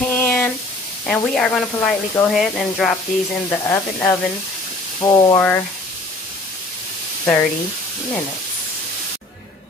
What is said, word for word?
pan. And we are going to politely go ahead and drop these in the oven oven for thirty minutes.